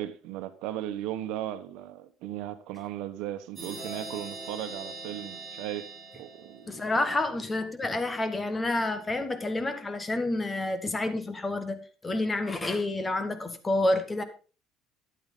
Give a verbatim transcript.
مرتبة لليوم ده ولا الدنيا هتكون عاملة ازاي؟ اصل انت قلت ناكل ونتفرج على فيلم شاي. بصراحة مش مرتبة لأي حاجة، يعني أنا فاهم بكلمك علشان آه، تساعدني في الحوار ده، تقولي نعمل إيه لو عندك أفكار كده.